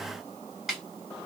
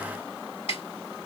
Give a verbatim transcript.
(no speech)